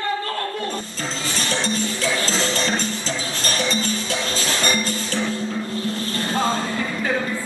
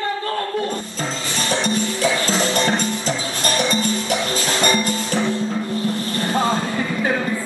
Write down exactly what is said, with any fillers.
(no speech)